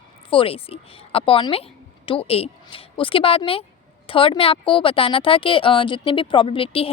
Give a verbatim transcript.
Four ए सी upon में to ए। उसके बाद में थर्ड में आपको बताना था कि जितने भी प्रोबेबिलिटी है